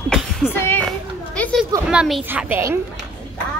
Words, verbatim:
So this is what Mummy's having.